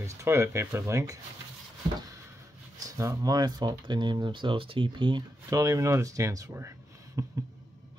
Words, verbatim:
There's toilet paper link. It's not my fault they named themselves T P. Don't even know what it stands for.